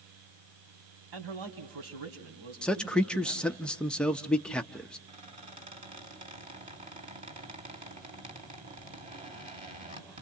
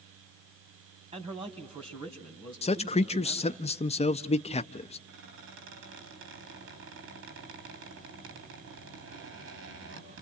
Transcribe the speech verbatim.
and her liking for Sir Richmond was Such creatures sentence themselves to be captives.